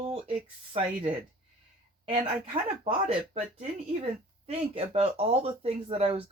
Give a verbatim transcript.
so excited. And I kind of bought it, but didn't even think about all the things that I was